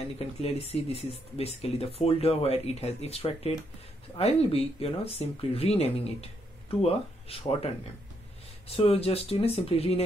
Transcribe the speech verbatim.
and you can clearly see this is basically the folder where it has extracted. So I will be you know simply renaming it to a shorter name. So just you know simply rename